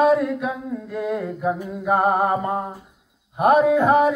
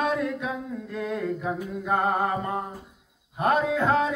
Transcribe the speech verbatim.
हरि गंगे गंगा माँ हरि हरि